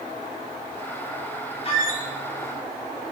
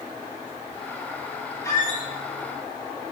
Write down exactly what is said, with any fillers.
(no speech)